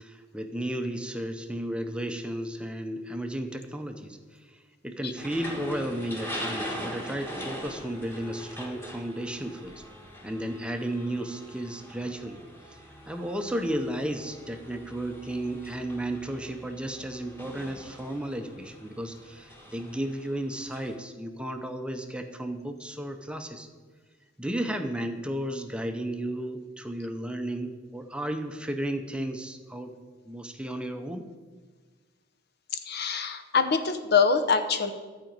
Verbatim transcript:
with new research, new regulations, and emerging technologies. It can feel overwhelming at times, but I try to focus on building a strong foundation first and then adding new skills gradually. I've also realized that networking and mentorship are just as important as formal education because they give you insights you can't always get from books or classes. Do you have mentors guiding you through your learning, or are you figuring things out mostly on your own? A bit of both, actually.